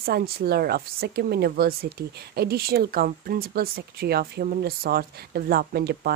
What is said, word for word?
Chancellor of Sikkim University, Additional Cum, Principal Secretary of Human Resource Development Department.